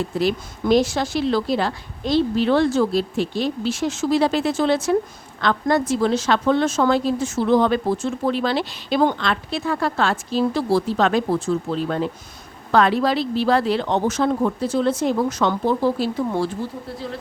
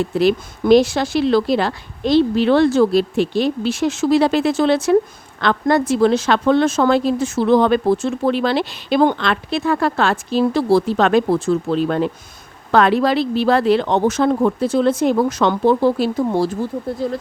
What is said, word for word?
ক্ষেত্রে মেষ রাশির লোকেরা এই বিরল যোগের থেকে বিশেষ সুবিধা পেতে চলেছেন। আপনার জীবনে সাফল্য সময় কিন্তু শুরু হবে প্রচুর পরিমাণে এবং আটকে থাকা কাজ কিন্তু গতি পাবে প্রচুর পরিমাণে। পারিবারিক বিবাদের অবসান ঘটতে চলেছে এবং সম্পর্কও কিন্তু মজবুত হতে চলেছে।